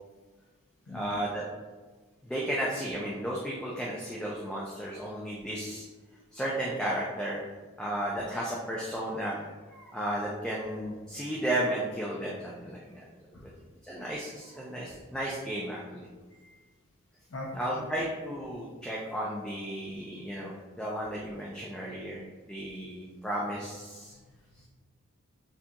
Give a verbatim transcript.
uh, that they cannot see. I mean, those people cannot see those monsters. Only this certain character uh, that has a persona uh, that can see them and kill them, something like that. But it's a nice, it's a nice, nice game actually. I'll Okay. try to check on the, you know, the one that you mentioned earlier, the Promise